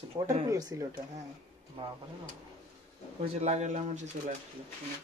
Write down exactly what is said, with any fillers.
Water colour ছিল ওটা। হ্যাঁ বাবা রে বাবা, ওই যে লাগাইলে আমার যে চলে আসলো।